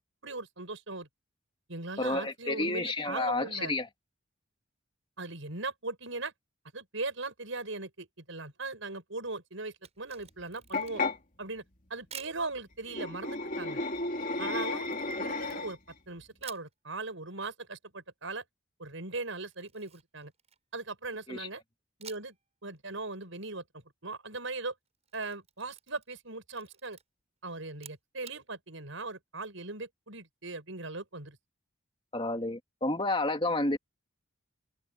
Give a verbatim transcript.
அப்படி ஒரு சந்தோஷம் இருக்கு. எங்களால பரவால்ல. ஆச்சரியம் பெரிய உண்மையிலே விஷயங்க. தாங்க முடியல. ஆச்சரியம். அதுல என்ன போட்டீங்கன்னா, அது பேர்லாம் தெரியாது எனக்கு. இதெல்லாம் தான் நாங்க போடுவோம். சின்ன வயசுல இருக்கும்போது நாங்க இப்படிலாம் தான் பண்ணுவோம். அப்படின்னு. அது பேரும் அவங்களுக்கு தெரியல. மறந்து போயிட்டாங்க. ஆனாலும் விறுவிறுன்னு ஒரு பத்து நிமிஷத்துல அவரோட கால ஒரு மாசம் கஷ்டப்பட்ட கால ஒரு ரெண்டே நாள்ல சரி பண்ணி குடுத்துட்டாங்க. அதுக்கப்புறம் என்ன பெரிய சொன்னாங்க, விஷயம். "நீ வந்து அ தினம் வந்து வெந்நீர் ஒத்தடம் குடுக்கணும்." அந்த மாரி ஏதோ அ பாசிட்டிவா பேசி முடிச்சு அனுப்பிச்சுட்டாங்க. அவரு அந்த எக்ஸ்ரேலயும் பார்த்தீங்கன்னா, அவரு கால் எலும்பே கூடிடுச்சு அப்படிங்கிற அளவுக்கு வந்துருச்சு. பரவாயில்லையே! ரொம்ப அழகா வந்து